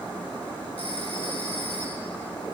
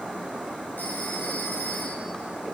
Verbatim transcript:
(no speech)